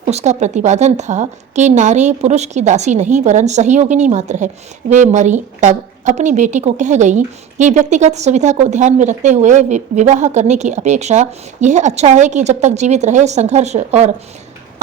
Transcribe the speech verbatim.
उसका प्रतिपादन था कि नारी पुरुष की दासी नहीं वरन सहयोगिनी मात्र है। वे मरी तब अपनी बेटी को कह गई कि व्यक्तिगत सुविधा को ध्यान में रखते हुए विवाह करने की अपेक्षा यह अच्छा है कि जब तक जीवित रहे संघर्ष और